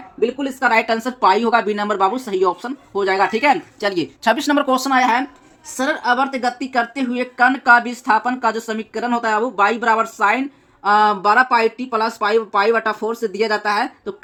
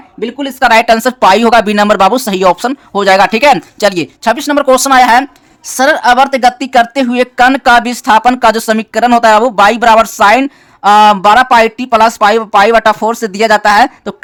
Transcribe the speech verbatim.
बिल्कुल इसका right answer पाई होगा, बी नंबर बाबू सही ऑप्शन हो जाएगा। ठीक है, चलिए छब्बीस नंबर क्वेश्चन आया है, सरल आवर्त गति करते हुए कण का विस्थापन का जो समीकरण होता है वो बाई बराबर साइन बारह पाई टी प्लस पाई पाई बटा फोर से दिया जाता है। तो